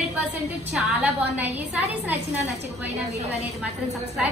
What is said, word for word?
Hundred percent చాలా బాగున్నాయి. సారీస్ నచ్చినా నచ్చకపోయినా వీడియో అనేది మాత్రం సబ్స్క్రైబ్